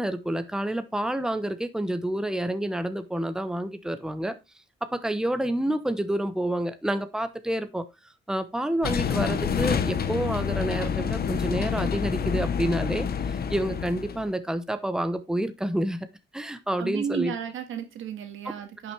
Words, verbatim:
இருக்கும்ல. காலையில பால் வாங்குறதுக்கே கொஞ்சம் தூரம் இறங்கி நடந்து போனா தான் வாங்கிட்டு வருவாங்க. அப்ப கையோட இன்னும் கொஞ்சம் தூரம் போவாங்க. நாங்க பார்த்துட்டே இருப்போம். அ பால் வாங்கிட்டு வரதுக்கு எப்பவும் ஆகுற நேரத்த விட கொஞ்சம் நேரம் அதிகரிக்குது அப்டின்னாலே, இவங்க கண்டிப்பா அந்த கல்தாப்பா வாங்க போயிருக்காங்க. அப்டின்னு அப்படின்னு நீங்க சொல்லி அழகா கணிச்சிருவீங்க இல்லையா? அதுக்கா